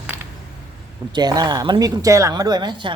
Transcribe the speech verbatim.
กุญแจหน้ามันมีกุญแจหลังมาด้วยไหมช่าง